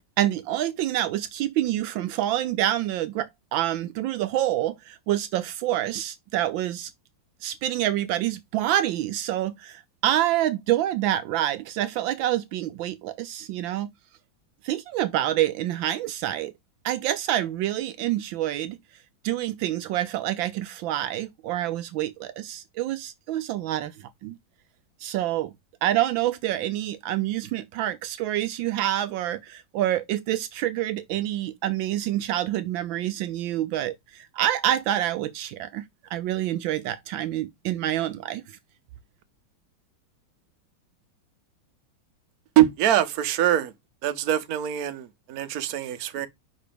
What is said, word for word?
And the only thing that was keeping you from falling down the gra- um through the hole was the force that was spinning everybody's bodies. So I adored that ride because I felt like I was being weightless, you know? Thinking about it in hindsight, I guess I really enjoyed doing things where I felt like I could fly or I was weightless. It was it was a lot of fun. So I don't know if there are any amusement park stories you have, or or if this triggered any amazing childhood memories in you, but I, I thought I would share. I really enjoyed that time in, in my own life. Yeah, for sure. That's definitely an, an interesting experience.